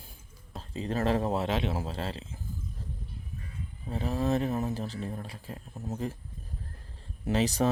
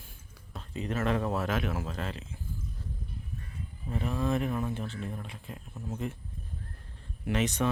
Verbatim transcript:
ഇതിനിടയിലൊക്കെ വരാൽ കാണാം, വരാൽ വരാൽ കാണാൻ ചാൻസ് ഉണ്ട് ഇതിനിടയിലൊക്കെ. അപ്പം നമുക്ക് നൈസാ